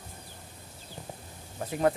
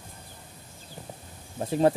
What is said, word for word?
Basig mati